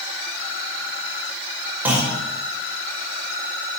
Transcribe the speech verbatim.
(no speech)